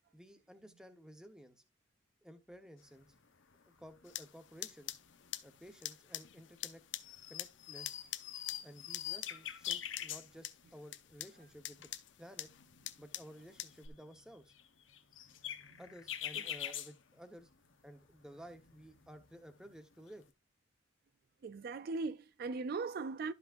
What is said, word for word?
We understand resilience, impatience, corpor- uh, corporations, uh, patience, and interconnectedness. And these lessons shape not just our relationship with the planet, but our relationship with ourselves, others, and uh, with others, and the life we are pri- uh, privileged to live. Exactly. And you know, sometimes